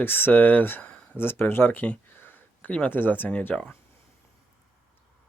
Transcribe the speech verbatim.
z, ze sprężarki klimatyzacja nie działa.